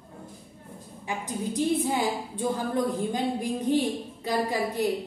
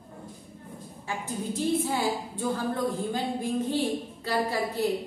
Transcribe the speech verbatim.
activities हैं जो हम लोग ह्यूमन बीइंग ही कर करके